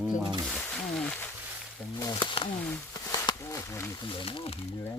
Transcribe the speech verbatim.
มันจังว่าโอ้โหมีคนเดียวนะมีแรง